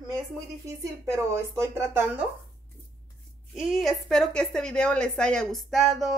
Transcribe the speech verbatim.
Me es muy difícil, pero estoy tratando. Y espero que este video les haya gustado.